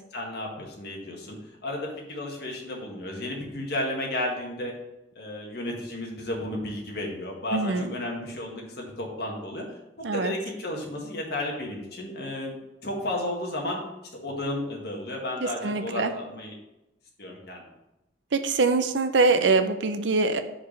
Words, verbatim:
Sen ne yapıyorsun, ne ediyorsun? Arada fikir alışverişinde bulunuyoruz. Yeni bir güncelleme geldiğinde, eee, yöneticimiz bize bunu bilgi veriyor. Hı Bazen çok hı. önemli bir şey olduğunda kısa bir toplantı oluyor. Bu kadar Evet. ekip çalışması yeterli benim için. Eee, çok fazla olduğu zaman, işte, odağım, eee, dağılıyor. Ben daha çok Kesinlikle. odaklanmayı istiyorum kendime. Peki senin için de, eee, bu bilgiyi